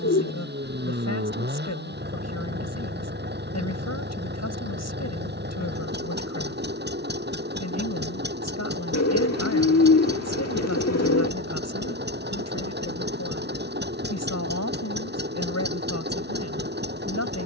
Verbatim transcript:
consider the fast spittle procuring disease, and refer to the custom of spitting to avert witchcraft. In England, Scotland, and Ireland, spitting customs are not yet obsolete and treated every quarter. He saw all things and read the thoughts of men. Nothing